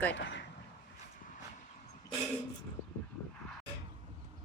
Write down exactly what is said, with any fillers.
good.